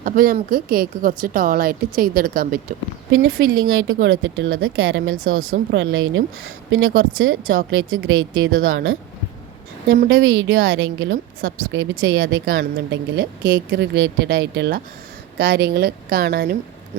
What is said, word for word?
അപ്പോൾ നമുക്ക് കേക്ക് കുറച്ച് ടോളായിട്ട് ചെയ്തെടുക്കാൻ പറ്റും. പിന്നെ ഫില്ലിംഗ് ആയിട്ട് കൊടുത്തിട്ടുള്ളത് കാരമൽ സോസും പ്രൊലൈനും പിന്നെ കുറച്ച് ചോക്ലേറ്റ് ഗ്രേറ്റ് ചെയ്തതാണ്. നമ്മുടെ വീഡിയോ ആരെങ്കിലും സബ്സ്ക്രൈബ് ചെയ്യാതെ കാണുന്നുണ്ടെങ്കിൽ കേക്ക് റിലേറ്റഡ് ആയിട്ടുള്ള കാര്യങ്ങൾ കാണാനും